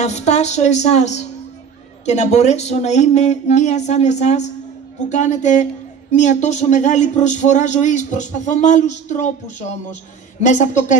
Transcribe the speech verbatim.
να φτάσω εσάς και να μπορέσω να είμαι μία σαν εσάς που κάνετε μία τόσο μεγάλη προσφορά ζωής. Προσπαθώ με άλλους τρόπους όμως, μέσα από το